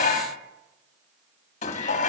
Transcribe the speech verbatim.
(no speech)